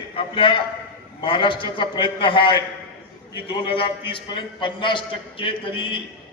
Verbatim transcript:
आपल्या महाराष्ट्राचा प्रयत्न हा आहे की दोन हजार तीस पर्यंत पन्नास टक्के तरी